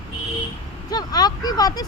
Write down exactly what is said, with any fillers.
जब आपकी बातें